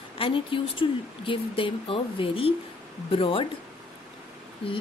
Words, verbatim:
and it used to give them a very broad